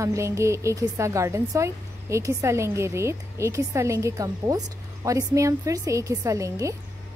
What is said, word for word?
हम लेंगे एक हिस्सा गार्डन सॉइल, एक हिस्सा लेंगे रेत, एक हिस्सा लेंगे कंपोस्ट और इसमें हम फिर से एक हिस्सा लेंगे